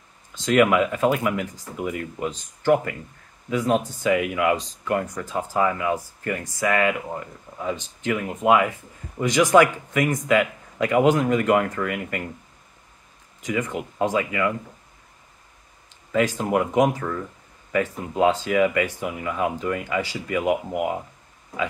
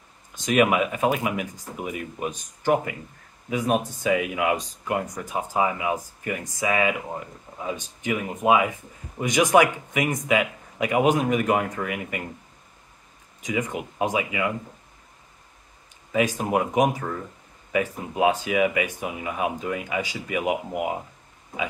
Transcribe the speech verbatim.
So yeah, my, I felt like my mental stability was dropping. This is not to say, you know, I was going through a tough time and I was feeling sad or I was dealing with life. It was just like things that, like I wasn't really going through anything too difficult. I was like, you know, based on what I've gone through, based on last year, based on, you know, how I'm doing, I should be a lot more, I